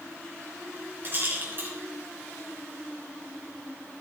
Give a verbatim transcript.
(no speech)